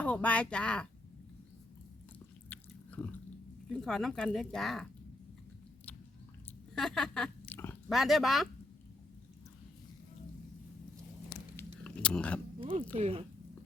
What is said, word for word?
โหบายจ้ากินขอน้ำกันเด้อจ้าบ้านเด้อบ้างครับ